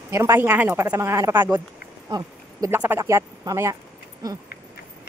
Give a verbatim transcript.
Meron pahingahan, no, para sa mga napapagod. Oh, good luck sa pag-akyat mamaya. Mm.